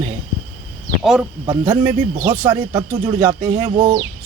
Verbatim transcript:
है और बंधन में भी बहुत सारे तत्व जुड़ जाते हैं। वो